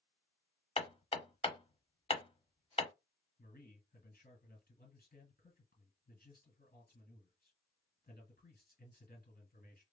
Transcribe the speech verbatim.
Marie had been sharp enough to understand perfectly the gist of her aunt's manoeuvres, and of the priest's incidental information.